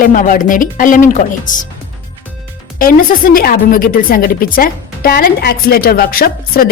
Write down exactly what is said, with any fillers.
M award നേടി Al Ameen college. N S എസിന്റെ ആഭിമുഖ്യത്തിൽ സംഘടിപ്പിച്ച ടാലന്റ് ആക്സിലേറ്റർ വർക്ക്ഷോപ്പ് ശ്രദ്ധ